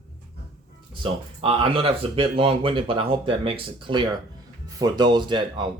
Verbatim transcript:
So uh, I know that was a bit long-winded, but I hope that makes it clear for those that are